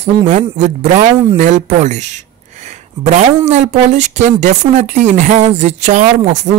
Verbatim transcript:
women with brown nail polish. Brown nail polish can definitely enhance the charm of women